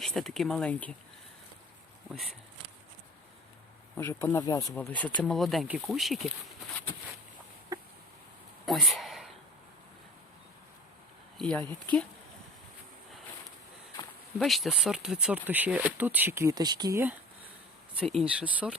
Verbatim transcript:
Бачите, такі маленькі. Ось. Вже понав'язувалися. Це молоденькі кущики. Ось. Ягідки. Бачите, сорт від сорту ще, тут ще квіточки є. Це інший сорт.